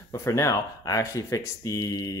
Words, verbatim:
But for now, I actually fixed the